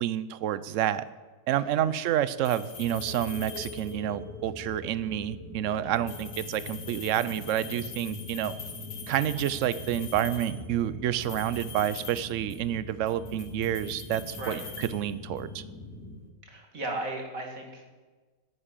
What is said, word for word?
lean towards that. And I'm and I'm sure I still have, you know, some Mexican, you know, culture in me, you know, I don't think it's, like, completely out of me, but I do think, you know, kinda just, like, the environment you you're surrounded by, especially in your developing years, that's what you Right. could lean towards. Yeah, I I think